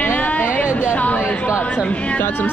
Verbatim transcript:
Anna, Anna definitely has got some got some